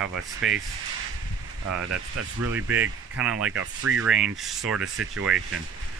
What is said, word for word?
have a space uh, that's, that's really big, kind of like a free range sort of situation.